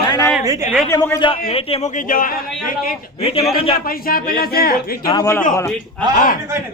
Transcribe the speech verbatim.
પૈસા આપેલા છે.